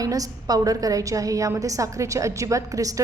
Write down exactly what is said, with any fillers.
फाईनच powder करायची आहे. यामध्ये साखरेचे अजिबात क्रिस्टल